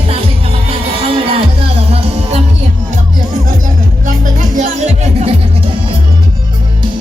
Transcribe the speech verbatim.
ตาเป็นกรรมการจะเข้าไม่ได้ไม่ได้หรอกครับลำเอียงลำเอียงลำเป็นท่านเดียว